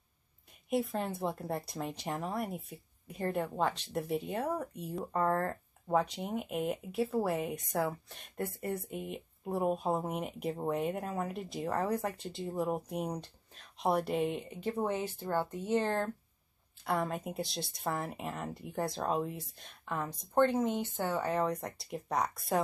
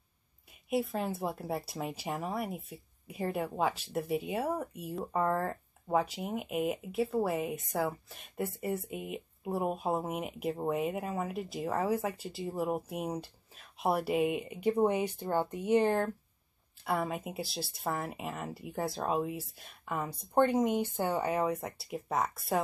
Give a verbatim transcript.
Hey friends, welcome back to my channel, and if you're here to watch the video, you are watching a giveaway. So this is a little Halloween giveaway that I wanted to do. I always like to do little themed holiday giveaways throughout the year. Um, I think it's just fun, and you guys are always um, supporting me, so I always like to give back. So